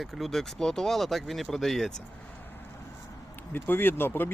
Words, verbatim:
Як люди експлуатували, так він і продається. Відповідно, пробіг